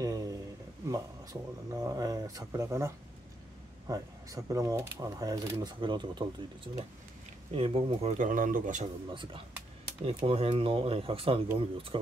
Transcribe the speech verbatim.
えー、まあそうだな、えー、桜かな。はい、桜もあの早咲きの桜とか撮るといいですよね。えー、僕もこれから何度かしゃべりますが、えー、この辺のひゃくさんじゅうごミリを使う